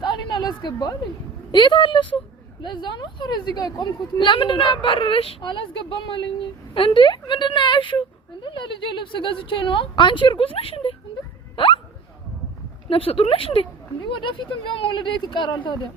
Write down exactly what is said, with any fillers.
ጣሪና ላስገባል የት አለ እሱ ለዛ ነው ታዲያ እዚህ ጋር ቆምኩት ለምን ነው ያባረረሽ አላስገባም አለኝ እንዴ ምንድነው ያልሽው እንዴ ለልጄ ልብስ ገዝቼ ነው አንቺ እርጉዝ ነሽ እንዴ እንዴ ነፍሰ ጡር ነሽ እንዴ እንዴ ወደፊትም ቢሆን መውለድ ይቀራል ታዲያ